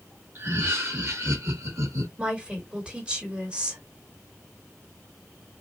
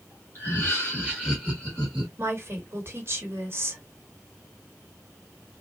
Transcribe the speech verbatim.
My fate will teach you this.